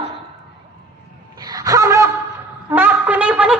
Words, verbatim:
हाम्रो मागकुनै पनि